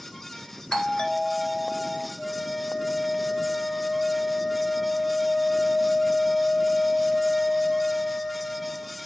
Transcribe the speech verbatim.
(no speech)